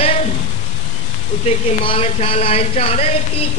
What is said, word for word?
उते की माल ख्याल आहे चारे की